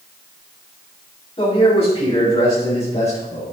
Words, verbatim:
So here was Peter dressed in his best clothes.